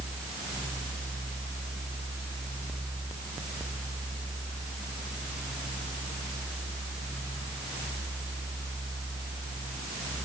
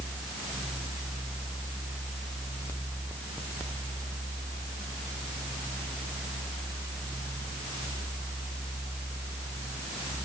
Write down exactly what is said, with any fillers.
(no speech)